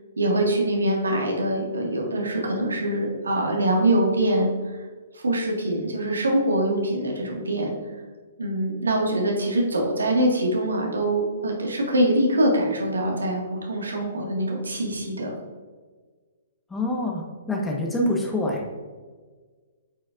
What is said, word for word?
也会去那边买的，呃，有的是可能是，啊，粮油店、副食品，就是生活用品的这种店。嗯，那我觉得其实走在那其中啊，都呃，是可以立刻感受到在胡同生活的那种气息的。哦，那感觉真不错哎。